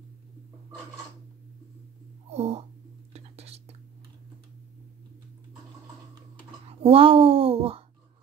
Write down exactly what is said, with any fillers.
오, 와우.